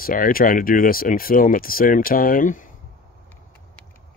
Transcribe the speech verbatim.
Sorry, trying to do this and film at the same time.